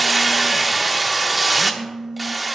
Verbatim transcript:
(no speech)